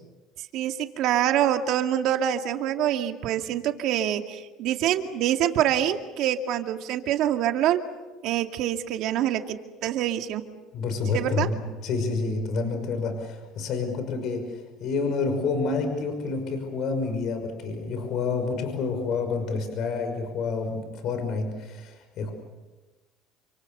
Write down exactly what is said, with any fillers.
Sí, sí, claro, todo el mundo habla de ese juego y pues siento que dicen, dicen por ahí que cuando usted empieza a jugar LOL, eh, que es que ya no se le quita ese vicio. Por ¿Sí es verdad? supuesto. Sí, sí, sí, totalmente verdad. O sea, yo encuentro que es uno de los juegos más adictivos que los que he jugado en mi vida, porque yo he jugado muchos juegos, he jugado Counter-Strike, he jugado Fortnite, he